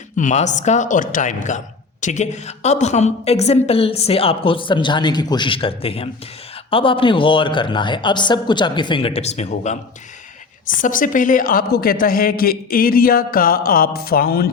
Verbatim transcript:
मास का और टाइम का। ठीक है, अब हम एग्जाम्पल से आपको समझाने की कोशिश करते हैं। अब आपने गौर करना है, अब सब कुछ आपके फिंगर टिप्स में होगा। सबसे पहले आपको कहता है कि एरिया का आप फाउंड